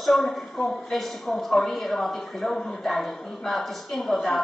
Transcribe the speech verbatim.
persoonlijk te controleren, want ik geloof het eigenlijk niet, maar het is inderdaad